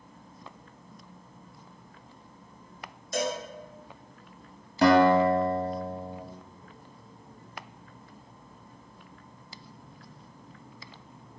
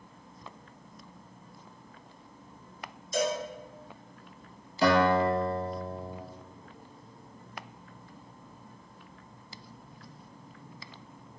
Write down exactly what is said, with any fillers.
(no speech)